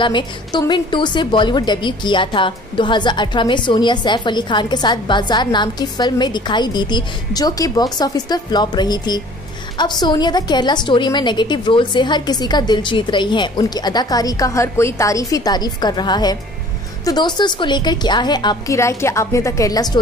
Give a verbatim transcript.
में तुम टू से बॉलीवुड डेब्यू किया था। दो हज़ार अठारह में सोनिया सैफ अली खान के साथ बाजार नाम की फिल्म में दिखाई दी थी, जो कि बॉक्स ऑफिस पर फ्लॉप रही थी। अब सोनिया द केरला स्टोरी में नेगेटिव रोल से हर किसी का दिल जीत रही हैं। उनकी अदाकारी का हर कोई तारीफ ही तारीफ कर रहा है। तो दोस्तों, इसको लेकर क्या है आपकी राय? क्या आपने द केरला स्टोरी